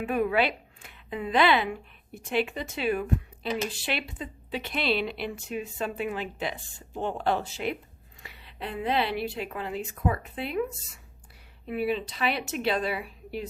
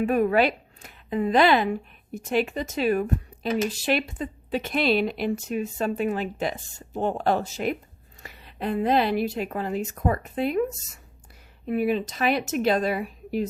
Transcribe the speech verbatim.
bamboo, right? And then you take the tube and you shape the, the cane into something like this, a little L shape. And then you take one of these cork things and you're going to tie it together using